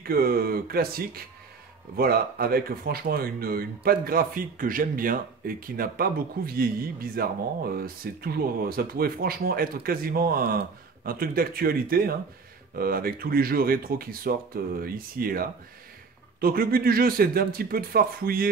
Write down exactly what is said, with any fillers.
euh, classique. Voilà, avec franchement une, une patte graphique que j'aime bien et qui n'a pas beaucoup vieilli, bizarrement. Euh, c'est toujours, ça pourrait franchement être quasiment un, un truc d'actualité, hein, euh, avec tous les jeux rétro qui sortent euh, ici et là. Donc le but du jeu, c'est un petit peu de farfouiller